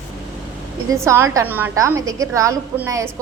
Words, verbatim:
ఇది సాల్ట్ అన్నమాట. మీ దగ్గర రాళ్ళు ఉప్పు ఉన్నా వేసుకో.